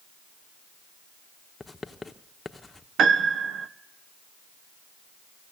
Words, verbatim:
(no speech)